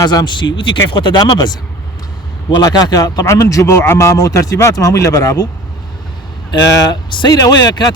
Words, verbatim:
ئازام شتی وتی کەیف خۆتە دامە بەزە وەڵا کاکە طبعا من جوبە و عەمامە و تەرتیباتم هەمووی لەبەرا بوو سەیر ئەوەیە کات